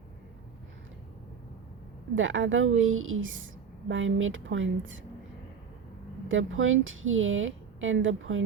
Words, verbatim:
The other way is by midpoints. The point here and the point